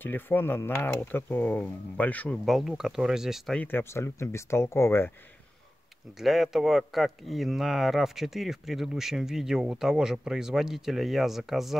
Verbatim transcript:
телефона на вот эту большую балду, которая здесь стоит и абсолютно бестолковая. Для этого, как и на рав четыре в предыдущем видео, у того же производителя я заказал